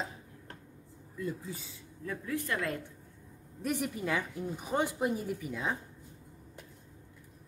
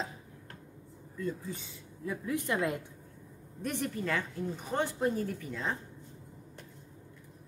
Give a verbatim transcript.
le plus. Le plus, ça va être des épinards, une grosse poignée d'épinards.